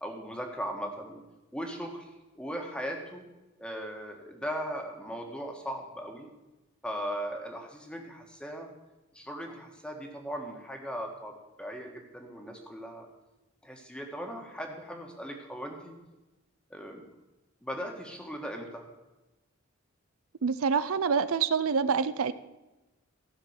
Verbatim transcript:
او مذاكره عامه وشغل وحياته، آه، ده موضوع صعب قوي. فالاحاسيس اللي انت حاساها، الشعور اللي انت حاساها دي طبعا حاجه طبيعيه جدا والناس كلها تحس بيها. طب انا حابب حابب اسالك، هو انت آه، بداتي الشغل ده امتى؟ بصراحة أنا بدأت الشغل ده بقى لي تقريبًا